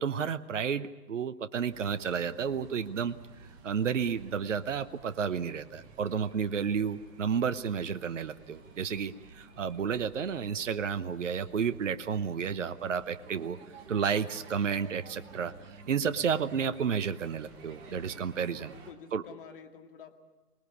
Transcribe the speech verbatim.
तुम्हारा प्राइड वो पता नहीं कहाँ चला जाता है, वो तो एकदम अंदर ही दब जाता है, आपको पता भी नहीं रहता है और तुम अपनी वैल्यू नंबर से मेजर करने लगते हो। जैसे कि अ, बोला जाता है ना, इंस्टाग्राम हो गया या कोई भी प्लेटफॉर्म हो गया जहाँ पर आप एक्टिव हो, तो लाइक्स, कमेंट एटसेट्रा, इन सब से आप अपने आप को मेजर करने लगते हो, दैट इज़ कंपैरिजन। बिल्कुल, जैसे और कमा रहे हैं तो हम थोड़ा